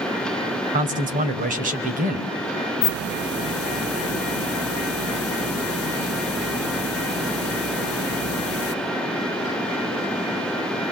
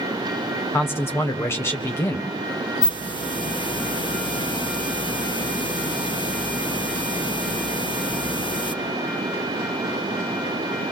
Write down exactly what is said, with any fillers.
Constance wondered where she should begin.